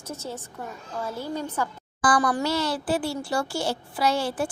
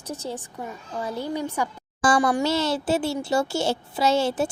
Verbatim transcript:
చేసుకోవాలి మేము సప్ మా మమ్మీ అయితే దీంట్లోకి ఎగ్ ఫ్రై అయితే